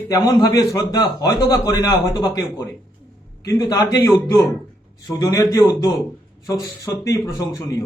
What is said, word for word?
তেমন ভাবে শ্রদ্ধা হয়তো বা করে না, হয়তো বা কেউ করে, কিন্তু তার যে উদ্যোগ, সুজনের যে উদ্যোগ সত্যিই প্রশংসনীয়।